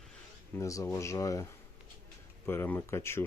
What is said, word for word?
не заважає перемикачу